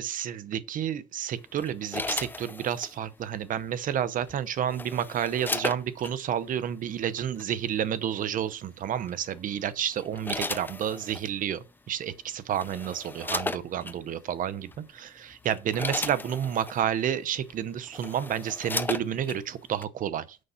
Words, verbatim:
Sizdeki sektörle bizdeki sektör biraz farklı. Hani ben mesela zaten şu an bir makale yazacağım, bir konu sallıyorum, bir ilacın zehirleme dozajı olsun, tamam mı? Mesela bir ilaç işte on miligramda zehirliyor. İşte etkisi falan hani nasıl oluyor, hangi organda oluyor falan gibi. Ya benim mesela bunun makale şeklinde sunmam bence senin bölümüne göre çok daha kolay.